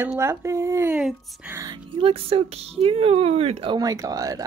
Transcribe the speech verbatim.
I love it. He looks so cute. Oh my god.